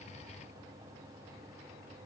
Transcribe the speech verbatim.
(no speech)